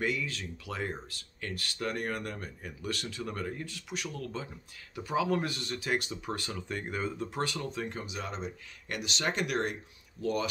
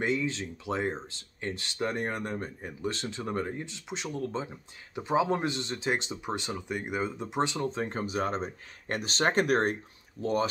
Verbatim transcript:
amazing players and study on them and, and listen to them. And you just push a little button. The problem is, is it takes the personal thing. The, the personal thing comes out of it. And the secondary loss